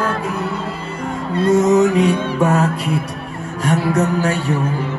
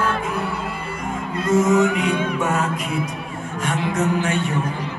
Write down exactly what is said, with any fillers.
Ngunit bakit hanggang ngayon